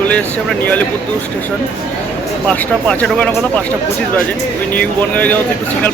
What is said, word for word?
চলে এসেছি আমরা নিউ আলিপুরদুয়ার স্টেশন। পাঁচটা পাঁচে ঢোকানোর কথা, পাঁচটা পঁচিশ বাজে। ওই নিউ বনগাঁও যাওয়াতে একটু সিগন্যাল